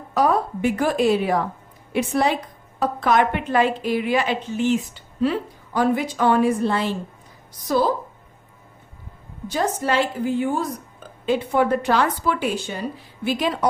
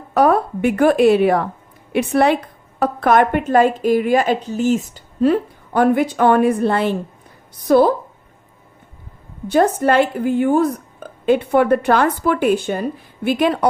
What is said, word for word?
a bigger area. It's like a carpet-like area at least, hmm, on which on is lying. So, just like we use it for the transportation, we can